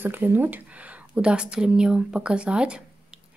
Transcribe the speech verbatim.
заглянуть, удастся ли мне вам показать.